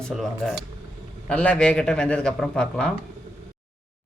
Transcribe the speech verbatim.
சொல்லுவாங்க. நல்லா வேகட்டும், வெந்ததுக்கப்புறம் பார்க்கலாம்.